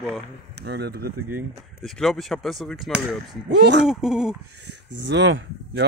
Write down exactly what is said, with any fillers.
Boah, der dritte ging. Ich glaube, ich habe bessere Knallerbsen. Uh. So, ja.